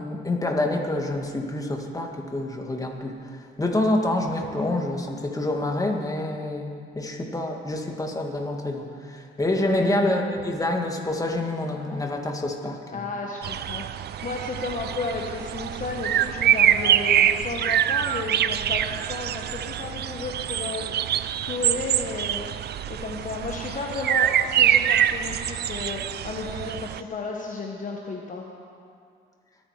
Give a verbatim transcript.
une paire d'années que je ne suis plus South Park et que je regarde plus. De temps en temps, je m'y replonge, ça me fait toujours marrer, mais, mais je ne suis pas, je suis pas ça vraiment très grand. Mais j'aimais bien le design, c'est pour ça que j'ai mis mon, mon avatar South Park. Ah, je comprends. Moi, c'est comme un peu avec les Simpsons, et puis je regarde de temps en temps, mais je ne regarde pas tout le temps, parce que tout envie toujours pour courir et, et comme ça. Moi, je ne suis pas vraiment toujours caractéristique, un épisode par-ci par-là si j'aime bien de quoi il parle.